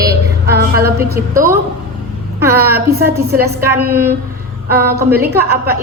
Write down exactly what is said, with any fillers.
Uh, kalau begitu uh, bisa dijelaskan uh, kembali Kak, apa